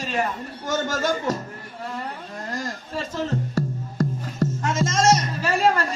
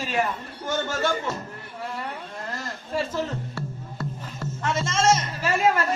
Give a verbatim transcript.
சரியா ஒரு பதம் போ சரி சொல்லு அதனால வேலையா